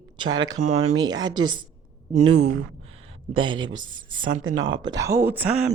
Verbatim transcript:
try to come on me, I just knew that it was something off. But the whole time,